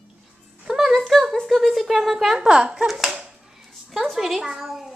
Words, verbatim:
Come on, let's go. Let's go visit Grandma and Grandpa. Come. Come, sweetie.